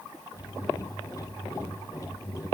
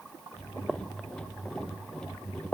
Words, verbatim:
(no speech)